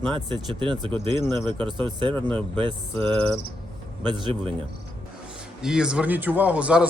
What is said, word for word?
п'ятнадцять-чотирнадцять годин використовують серверною без, без живлення. І зверніть увагу, зараз